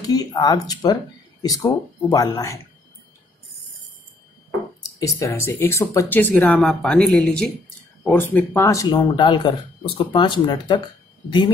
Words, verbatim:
की आंच पर इसको उबालना है। इस तरह से एक सौ पच्चीस ग्राम आप पानी ले लीजिए और उसमें पांच लौंग डालकर उसको पांच मिनट तक धीमी